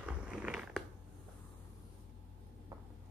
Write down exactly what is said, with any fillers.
(no speech)